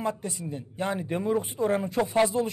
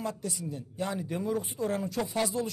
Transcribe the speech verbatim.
maddesinden yani demir oksit oranının çok fazla oluşu